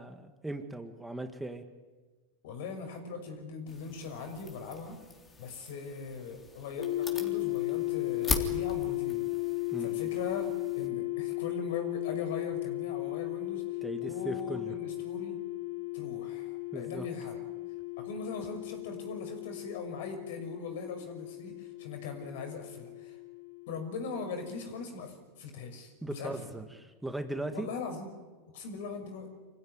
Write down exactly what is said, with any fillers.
امتى وعملت فيها ايه؟ والله انا لحد دلوقتي ريد ديد ريدمشن عندي وبلعبها، بس غيرت كنت غيرت تجميع مرتين. فالفكره ان كل ما اجي اغير تجميع او اغير ويندوز تعيد السيف كله، الستوري تروح ده بيتحرق. اكون مثلا وصلت شابتر اتنين ولا شابتر تلاتة او معايا التاني يقول والله لو وصلت تلاتة عشان اكمل انا عايز اقفلها، ربنا ما باركليش خالص ما قفلتهاش. بتهزر لغايه دلوقتي؟ والله العظيم اقسم بالله لغايه دلوقتي.